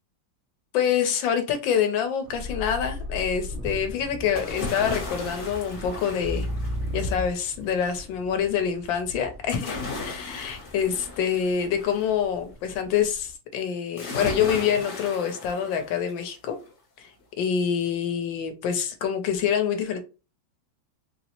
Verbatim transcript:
Pues ahorita que de nuevo casi nada, este, fíjate que estaba recordando un poco de, ya sabes, de las memorias de la infancia, este, de cómo, pues antes, eh, bueno, yo vivía en otro estado de acá de México y pues como que sí eran muy diferentes